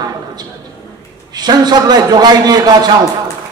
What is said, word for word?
संसदलाई जोगाइदिएका छौं।